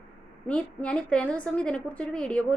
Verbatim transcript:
നീ ഞാൻ ഇത്രയും ദിവസം ഇതിനെക്കുറിച്ചൊരു വീഡിയോ പോലും